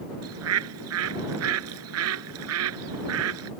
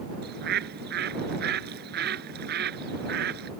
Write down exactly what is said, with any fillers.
(no speech)